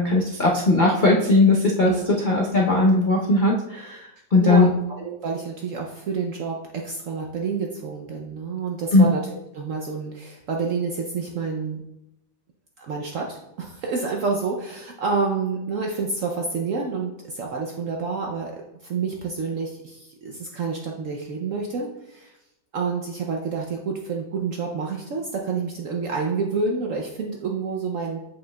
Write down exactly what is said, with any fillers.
Kann ich das absolut nachvollziehen, dass dich das total aus der Bahn geworfen hat. Und Ja, dann vor allen Dingen, weil ich natürlich auch für den Job extra nach Berlin gezogen bin, ne? Und das war Mhm. natürlich noch mal so 'n weil Berlin ist jetzt nicht mein meine Stadt, ist einfach so. Ähm, ne, ich finde es zwar faszinierend und ist ja auch alles wunderbar, aber für mich persönlich, ich es ist keine Stadt, in der ich leben möchte. Und ich habe halt gedacht: „Ja gut, für 'n guten Job mache ich das, da kann ich mich dann irgendwie eingewöhnen oder ich finde irgendwo so mein“